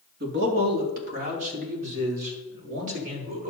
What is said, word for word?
So Bhopal, the proud city of Ziz, once again rode